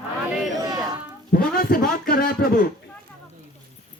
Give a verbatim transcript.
वहां से बात कर रहा है प्रभु।